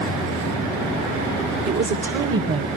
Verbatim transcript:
It was a tiny boat.